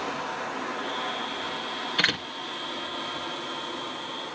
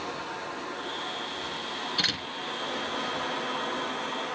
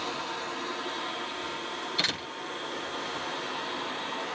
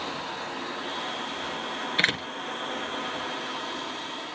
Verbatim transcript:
(no speech)